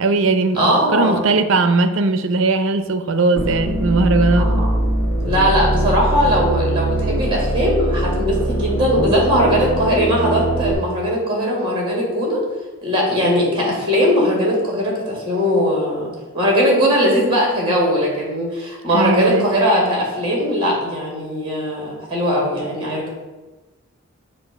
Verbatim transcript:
قوي يعني، افكارها مختلفة عامة، مش اللي هي هلس وخلاص يعني بالمهرجانات. اه لا لا بصراحة، لو لو بتحبي الأفلام هتنبسطي جدا، وبالذات مهرجان القاهرة. يعني أنا حضرت مهرجان القاهرة ومهرجان الجونة. لا يعني كأفلام مهرجان القاهرة كانت أفلامه، مهرجان الجونة لذيذ بقى كجو، لكن مهرجان ايوه. القاهرة كأفلام لا يعني حلوة أوي يعني.